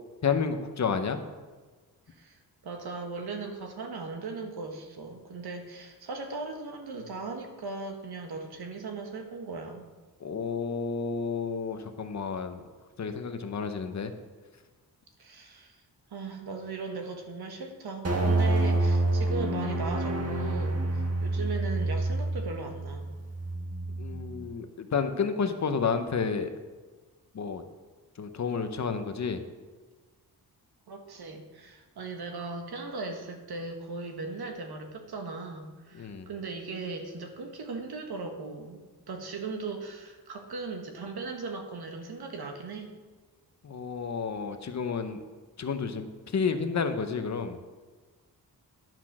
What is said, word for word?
대한민국 국적 아니야? 맞아. 원래는 가서 하면 안 되는 거였어. 근데 사실 다른 사람들도 다 하니까 그냥 나도 재미 삼아서 해본 거야. 오, 잠깐만. 갑자기 생각이 좀 많아지는데. 아, 나도 이런 내가 정말 싫다. 근데 지금은 많이 나아졌고, 요즘에는 약 생각도 별로 안 나. 음, 일단 끊고 싶어서 나한테 뭐 좀 도움을 요청하는 거지. 그렇지. 아니, 내가 캐나다에 있을 때 거의 맨날 대마를 폈잖아. 음, 근데 이게 진짜 끊기가 힘들더라고. 나 지금도 가끔 이제 담배 냄새 맡거나 이런 생각이 나긴 해. 어, 지금은, 지금도 지금 피 핀다는 거지, 그럼.